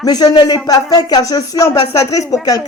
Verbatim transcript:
mais je ne l'ai pas fait car je suis ambassadrice pour quelqu'un